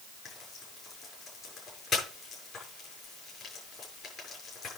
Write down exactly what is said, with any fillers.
(no speech)